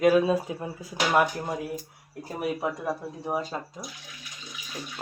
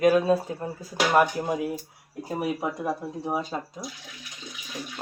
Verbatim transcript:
गरज नसते, पण कसं ते मातीमध्ये याच्यामध्ये पडतं आपण ते धुवावंच लागतं.